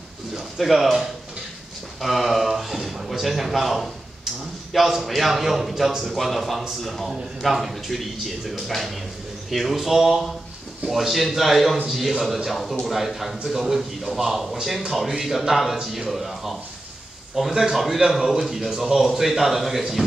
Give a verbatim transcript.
这个呃，我想想看哦，要怎么样用比较直观的方式哦，让你们去理解这个概念。比如说，我现在用集合的角度来谈这个问题的话，我先考虑一个大的集合了哈。我们在考虑任何问题的时候，最大的那个集合